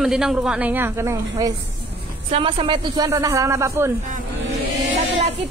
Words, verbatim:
Mendinang rungoknenya kene wis. Selamat sampai tujuan, rendah halangan apapun. Amin. Satu lagi